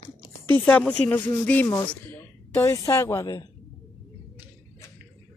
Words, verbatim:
pisamos y nos hundimos. Todo es agua, ve.